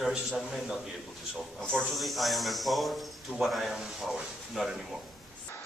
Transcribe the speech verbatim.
services I may not be able to solve. Unfortunately, I am empowered to what I am empowered, not anymore.